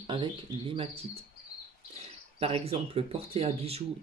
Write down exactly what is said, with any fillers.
avec l'hématite. Par exemple, porter un bijou